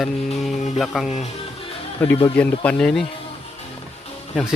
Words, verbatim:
Dan belakang, oh, di bagian depannya ini